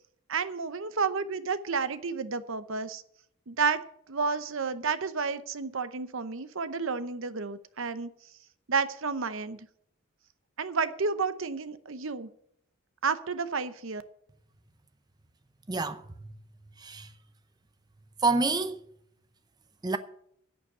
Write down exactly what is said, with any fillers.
and moving forward with the clarity with the purpose. That was uh, that is why it's important for me for the learning the growth, and that's from my end. And what do you about thinking you after the five years? Yeah. For me,